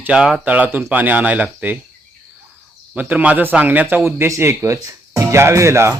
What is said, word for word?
च्या तळातून पाणी आणायला लागते. मात्र माझा सांगण्याचा उद्देश एकच की ज्या वेळेला